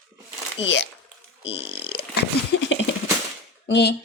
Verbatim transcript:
Iya. Iya. Nih.